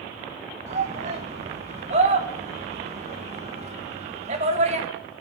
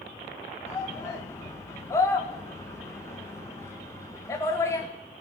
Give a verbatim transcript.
(no speech)